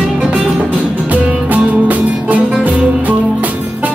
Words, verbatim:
(no speech)